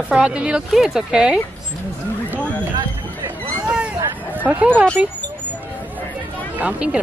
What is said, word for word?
For all the little kids, okay? Okay, Bobby. I'm thinking